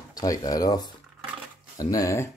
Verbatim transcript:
Take that off, and there